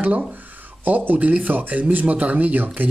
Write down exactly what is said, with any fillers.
o utilizo el mismo tornillo que